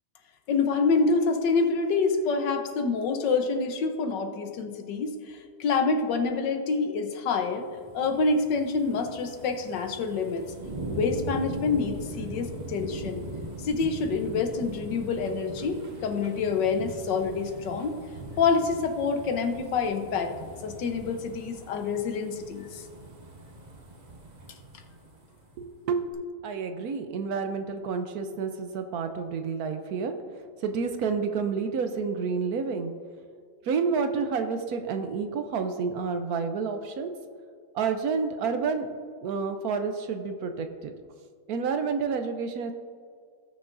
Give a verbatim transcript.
Environmental sustainability is perhaps the most urgent issue for northeastern cities. Climate vulnerability is high. Urban expansion must respect natural limits. Waste management needs serious attention. Cities should invest in renewable energy. Community awareness is already strong. Policy support can amplify impact. Sustainable cities are resilient cities. I agree. Environmental consciousness is a part of daily life here. Cities can become leaders in green living. Rainwater harvested and eco housing are viable options. Urgent urban uh, forests should be protected. Environmental education